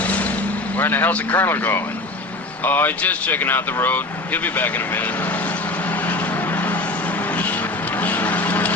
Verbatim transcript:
Where in the hell's the colonel going? Oh, he's just checking out the road. He'll be back in a minute.